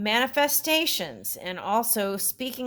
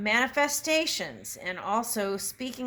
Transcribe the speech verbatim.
manifestations and also speaking